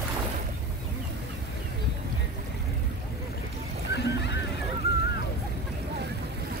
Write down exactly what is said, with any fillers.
(no speech)